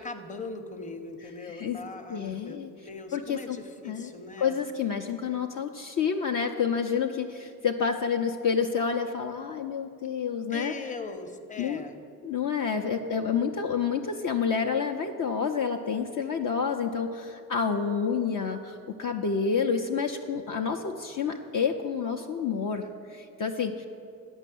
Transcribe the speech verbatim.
acabando comigo, entendeu? Ex Tá, ai meu é, Deus, como porque é são, né, difícil, coisas né. que mexem com a nossa autoestima, né, porque eu imagino que você passa ali no espelho, você olha e fala: "Ai meu Deus", né. Deus, Não é. não é? É é é muito é muito assim, a mulher ela é vaidosa, ela tem que ser vaidosa, então a unha, o cabelo, isso mexe com a nossa autoestima e com o nosso humor. Então assim,